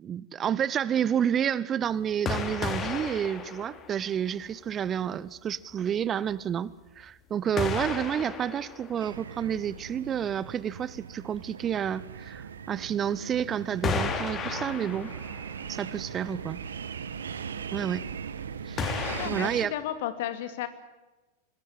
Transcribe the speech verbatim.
En fait, j'avais évolué un peu dans mes, dans mes envies et tu vois, là, j'ai, j'ai fait ce que j'avais, euh, ce que je pouvais là maintenant. Donc, euh, ouais, vraiment, il n'y a pas d'âge pour euh, reprendre les études. Euh, Après, des fois, c'est plus compliqué à, à financer quand tu as des enfants et tout ça, mais bon, ça peut se faire, quoi. Ouais, ouais. Ah, Voilà, merci et ap- d'avoir partagé ça.